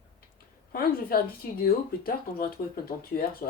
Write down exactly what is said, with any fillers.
Enfin, je vais faire une petite vidéo plus tard quand j'aurai trouvé plein de sanctuaires sur